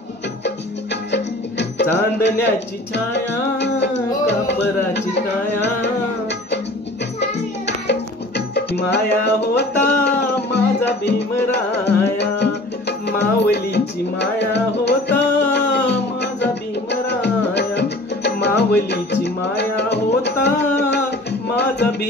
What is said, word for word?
चांदण्याची छाया कापराची काया माया होता माझा भीमराया मावलीची माया होता माझा भीमराया मावलीची माया होता माझा भीम